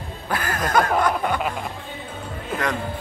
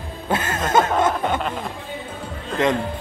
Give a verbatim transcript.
Then